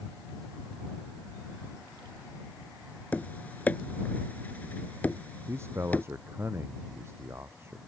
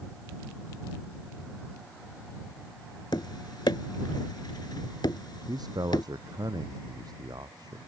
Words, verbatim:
These fellows are cunning, mused the officer.